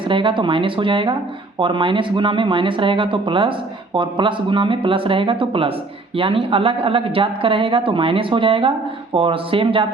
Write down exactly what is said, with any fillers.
रहेगा तो माइनस हो जाएगा, और माइनस गुना में माइनस रहेगा तो प्लस, और प्लस गुना में प्लस रहेगा तो प्लस। यानी अलग अलग जात का रहेगा तो माइनस हो जाएगा, और सेम जात